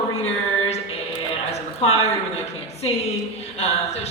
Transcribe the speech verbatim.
readers, and I was in the choir even though I can't sing. Um, so